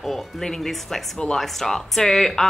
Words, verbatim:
or living this flexible lifestyle. So um,